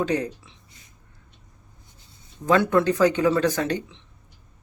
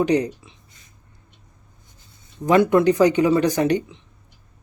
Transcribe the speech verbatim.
ఒకటి one twenty five kilometres అండి.